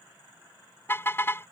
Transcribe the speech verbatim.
(no speech)